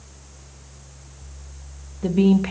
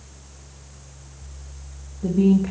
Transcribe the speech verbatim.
The being